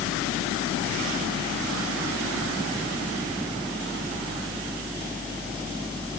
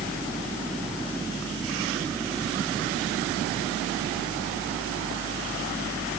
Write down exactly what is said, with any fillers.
(no speech)